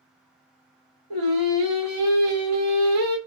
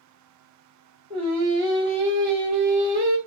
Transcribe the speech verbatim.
(no speech)